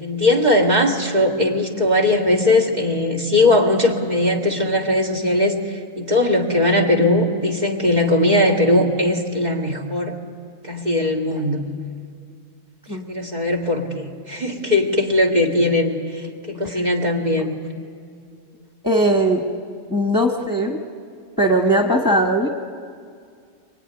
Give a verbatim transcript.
Entiendo además, yo he visto varias veces, eh, sigo a muchos comediantes yo en las redes sociales y todos los que van a Perú dicen que la comida de Perú es la mejor casi del mundo. Yo quiero saber por qué, qué, qué es lo que tienen, que cocinan tan bien. Eh, no sé, pero me ha pasado